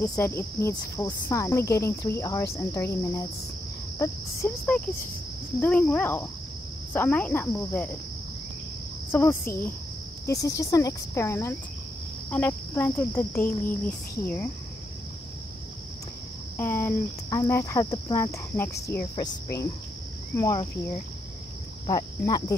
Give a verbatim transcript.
They said it needs full sun. Only getting three hours and thirty minutes. But seems like it's doing well. So I might not move it. So we'll see. This is just an experiment. And I planted the daylilies here. And I might have to plant next year for spring. More of here. But not this